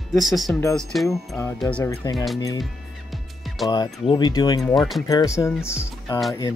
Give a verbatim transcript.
this system does too, uh, does everything I need, but we'll be doing more comparisons uh, in